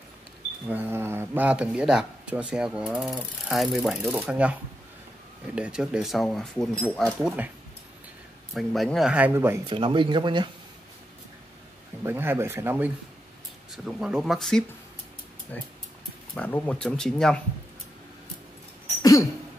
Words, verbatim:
và ba tầng đĩa đạp cho xe có hai mươi bảy tốc độ khác nhau. Để trước để sau là full bộ Atus này. Bánh bánh là hai mươi bảy phẩy năm inch các bác nhé. Bánh bánh hai mươi bảy phẩy năm inch. Sử dụng quả lốp Maxxip. Đây. Bản lốp một chấm chín mươi lăm.